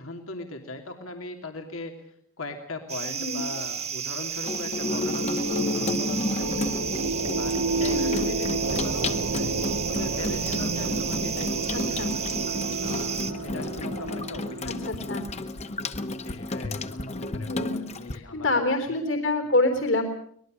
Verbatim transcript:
সিদ্ধান্ত নিতে চাই, তখন আমি তাদেরকে কয়েকটা পয়েন্ট বা উদাহরণস্বরূপ একটা ঘটনা যদি অনুসরণ করে বলি, আ এটা এভাবে ভেবে দেখতে পারো, তবে ভেবে যেটা হচ্ছে আমি তোমাকে এটা একটু বলি। আচ্ছা, আ এটা শুধুমাত্র আমার একটা অভিজ্ঞতা। আচ্ছা, আচ্ছা। জি, এটা কোনো প্রকারের ব্যাপার। তুমি কিন্তু আমার আমি আসলে যেটা করেছিলাম